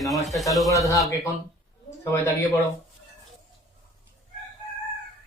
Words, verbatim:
নামাজটা চালু করা থাক, এখন সবাই দাঁড়িয়ে পড়ো।